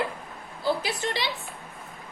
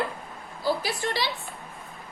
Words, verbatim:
Okay students.